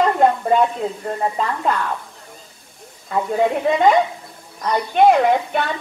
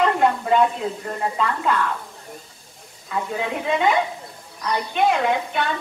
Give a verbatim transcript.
yang berhasil drone tangkap. Are you ready, drone? Okay, let's count.